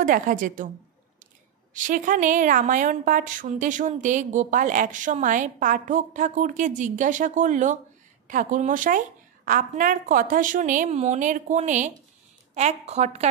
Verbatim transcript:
দেখা যেত। সেখানে রামায়ণ পাঠ শুনতে শুনতে গোপাল একসময় পাঠক ঠাকুরকে জিজ্ঞাসা করল, ঠাকুরমশাই, আপনার কথা শুনে মনের কোণে এক খটকা